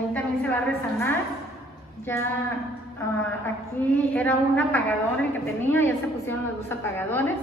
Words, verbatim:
También se va a resanar. Ya uh, aquí era un apagador el que tenía, ya se pusieron los dos apagadores.